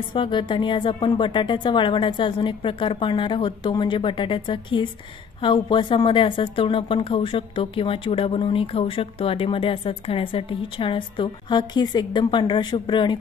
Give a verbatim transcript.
स्वागत। आणि आज आपण बटाट्याचा वाळवणाचा अजून एक प्रकार पाहणार आहोत, तो म्हणजे बटाट्याचा खीस। हा उपवासामध्ये असाच तळून आपण खाऊ शकतो किंवा चिवडा बनवूनही खाऊ शकतो। आधीमध्ये असाच खाण्यासाठीही छान असतो। हा खीस एकदम पांढरा शुभ्र आणि